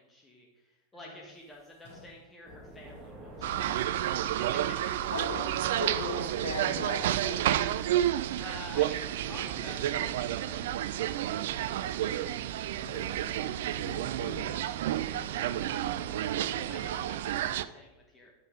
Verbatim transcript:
she, like, if she does end up staying here, her family will. You guys want to go back to the house? Well, they're going to find out whether how much